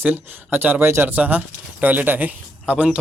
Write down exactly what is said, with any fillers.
हा चार बाय चारचा हा टॉयलेट आहे. आपण